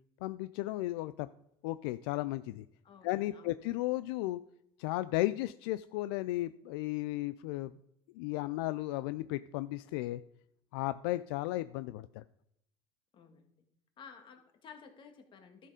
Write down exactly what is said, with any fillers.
పంపించడం ఇది ఒక తప్ ఓకే. చాలా మంచిది. కానీ అవునా? ప్రతిరోజు చాలా డైజెస్ట్ చేసుకోలేని ఈ ఫ ఈ అన్నాలు అవన్నీ పెట్టి పంపిస్తే ఆ అబ్బాయికి చాలా ఇబ్బంది పడతాడు. అవునండి. ఆ! అప్ చాలా చక్కగా చెప్పారండి.